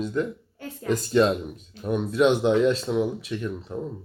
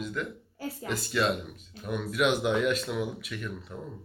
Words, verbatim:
Biz de eski, eski halimizi. Evet. Tamam, biraz daha yaşlanalım, çekelim, tamam mı?